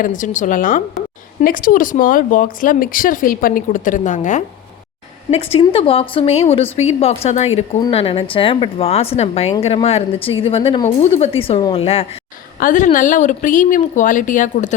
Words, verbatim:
இருந்துச்சுன்னு சொல்லலாம். நெக்ஸ்ட் ஒரு ஸ்மால் பாக்ஸில் மிக்சர் ஃபில் பண்ணி கொடுத்துருந்தாங்க. நெக்ஸ்ட் இந்த பாக்ஸுமே ஒரு ஸ்வீட் பாக்ஸாக தான் இருக்கும்னு நான் நினச்சேன். பட் வாசனை பயங்கரமாக இருந்துச்சு. இது வந்து நம்ம ஊதுபத்தி சொல்லுவோம்ல, அதில் நல்ல ஒரு ப்ரீமியம் குவாலிட்டியாக கொடுத்து